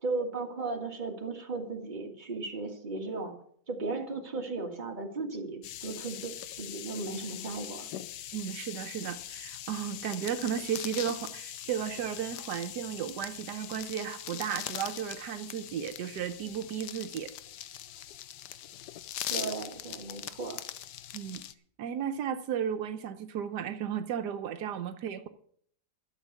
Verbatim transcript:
就包括就是督促自己去学习这种，就别人督促是有效的，自己督促自自己就没什么效果。嗯，是的，是的，嗯，感觉可能学习这个环这个事儿跟环境有关系，但是关系不大，主要就是看自己，就是逼不逼自己。对对，没错。嗯，哎，那下次如果你想去图书馆的时候，叫着我，这样我们可以